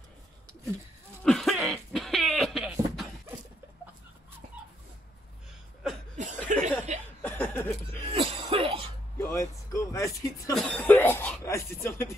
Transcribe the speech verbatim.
Ja, jetzt komm, reiß die Zunge. Reiß die Zunge.